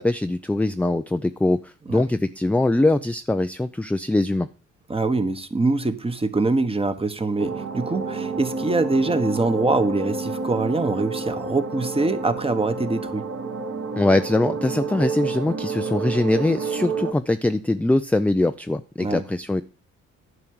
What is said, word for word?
pêche et du tourisme, hein, autour des coraux. Ouais. Donc effectivement, leur disparition touche aussi les humains. Ah oui, mais s nous, c'est plus économique, j'ai l'impression. Mais du coup, est-ce qu'il y a déjà des endroits où les récifs coralliens ont réussi à repousser après avoir été détruits? Ouais, totalement. Tu as certains récifs justement qui se sont régénérés, surtout quand la qualité de l'eau s'améliore, tu vois, et que la Ouais. pression